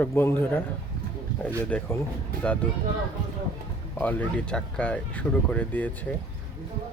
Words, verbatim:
বন্ধুরা, এই যে দেখুন দাদু অলরেডি চাক্কা শুরু করে দিয়েছে।